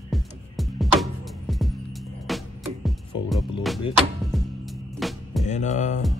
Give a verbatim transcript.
Fold up a little bit. And uh,